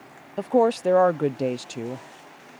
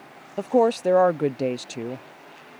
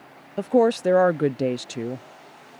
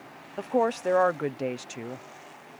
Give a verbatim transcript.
Of course, there are good days too.